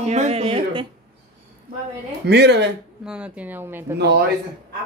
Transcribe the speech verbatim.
Aumento, mira. Este. ¿Va a ver, eh? Mira, ve. No, no tiene aumento. No, ese.